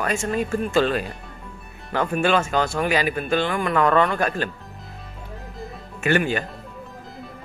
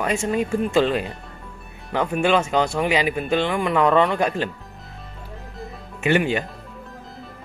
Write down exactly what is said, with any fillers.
Kok senenge bentul ya. Nek bentul Mas kosong liyane bentul menara no gak gelem. Gelem ya?